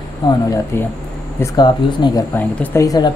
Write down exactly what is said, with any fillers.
On हो जाती है, जिसका आप यूज़ नहीं कर पाएंगे। तो इस तरीके से